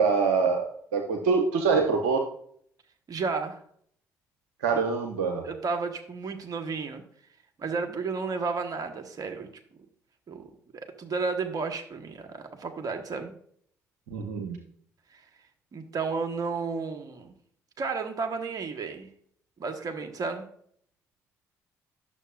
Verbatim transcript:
da, da coisa. Tu, tu já reprovou? Já. Caramba! Eu tava, tipo, muito novinho. Mas era porque eu não levava nada, sério. Tipo, eu, é, tudo era deboche pra mim, a, a faculdade, sabe? Uhum. Então eu não. Cara, eu não tava nem aí, velho. Basicamente, sabe?